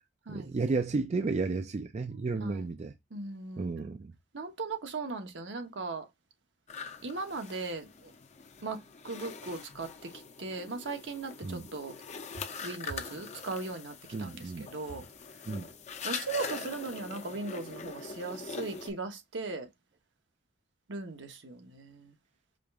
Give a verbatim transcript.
はい。やりやすいといえばやりやすいよね。いろんな意はい。味で。うーん。うん。なんとなくそうなんですよね。なんか、今まで MacBook を使ってきて、まあ、最近になってうん。ちょっと Windows 使うようになってきうん。たんですけど、おうん。うん。仕事するのにはなんか Windows の方がしやすい気がしてるんですよね。